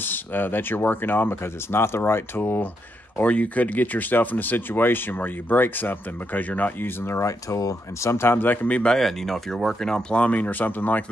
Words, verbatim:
uh, that you're working on because it's not the right tool, or you could get yourself in a situation where you break something because you're not using the right tool. And sometimes that can be bad, you know, if you're working on plumbing or something like that.